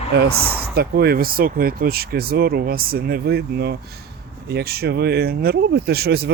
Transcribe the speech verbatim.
з такої високої точки зору вас не видно. Якщо ви не робите щось